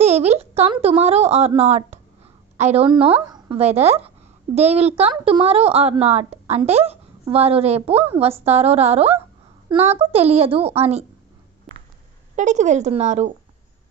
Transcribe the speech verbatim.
they will come tomorrow or not. I don't know whether they will come tomorrow or not. అంటే వారు రేపు వస్తారో రారో నాకు తెలియదు అని. ఎక్కడికి వెళ్తున్నారు?